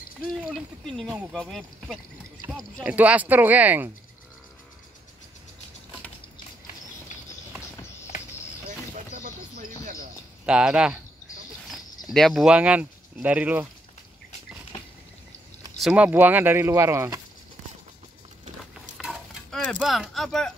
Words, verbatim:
Itu Astro, geng. Tak ada. Dia buangan dari luar. Semua buangan dari luar, Bang. Eh, Bang, apa